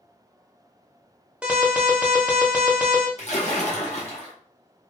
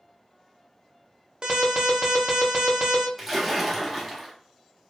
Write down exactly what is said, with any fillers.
(no speech)